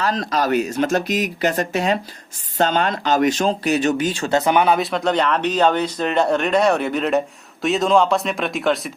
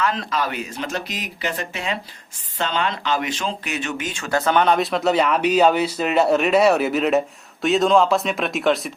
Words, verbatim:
समान आवेश मतलब कि कह सकते हैं समान आवेशों के जो बीच होता है, समान आवेश मतलब यहाँ भी आवेश ऋण है और ये भी ऋण है, तो ये दोनों आपस में प्रतिकर्षित